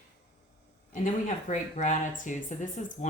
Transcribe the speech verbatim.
And then we have great gratitude. So this is one